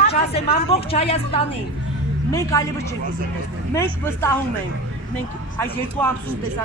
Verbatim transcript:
Չասեմ ամբողջ Հայաստանի, մենք այլևս չենք ուզում, մենք վստահում ենք, մենք այս երկու ամսում տեսանք